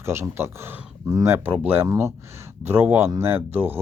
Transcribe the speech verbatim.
скажімо так, не проблемно. Дрова не догорять.